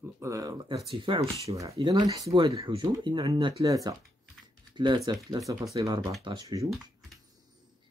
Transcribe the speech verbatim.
ارتفاع والشعاع. اذا غنحسبوا هذه الحجم، ان عندنا ثلاثة ثلاثة في ثلاثة فاصلة أربعطاش في جوج